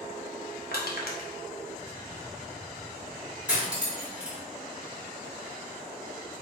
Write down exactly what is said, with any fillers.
(no speech)